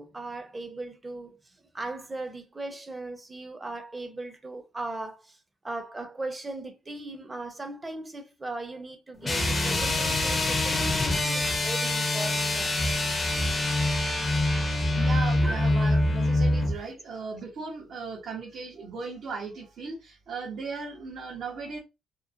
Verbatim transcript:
are able to answer the questions, you are able to uh, uh, uh, question the team. Uh, sometimes if uh, you need to give the presentation, the presentation Yeah, yeah, what what you said is right. Uh, before uh, communication going to I T field, uh, they are n- nowadays